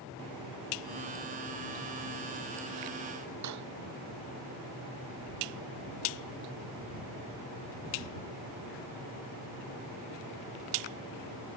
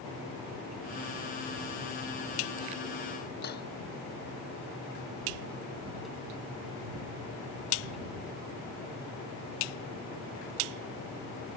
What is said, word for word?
(no speech)